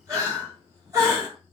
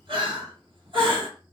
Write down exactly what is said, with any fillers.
(no speech)